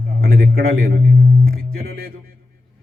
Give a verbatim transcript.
అనేది ఎక్కడా లేదు. విద్యలో లేదు,